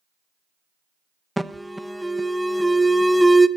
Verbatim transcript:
(no speech)